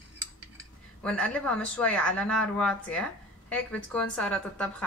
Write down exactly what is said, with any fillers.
ونقلبها شوي على نار واطية، هيك بتكون صارت الطبخة